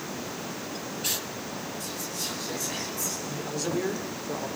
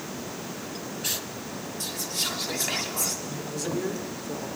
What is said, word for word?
Elsevier?